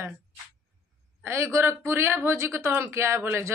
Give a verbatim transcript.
अरे गोरखपुरिया भौजी को तो हम क्या बोले।